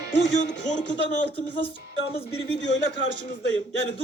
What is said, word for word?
Bugün korkudan altımıza s**yağımız bir videoyla karşınızdayım. Yani